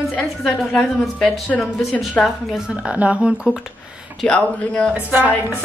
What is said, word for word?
uns ehrlich gesagt auch langsam ins Bettchen und ein bisschen schlafen gestern nachholen. Guckt, die Augenringe es war, zeigen.